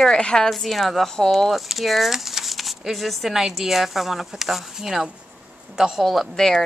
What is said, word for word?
Here it has, you know, the hole up here. It's just an idea if I want to put the, you know, the hole up there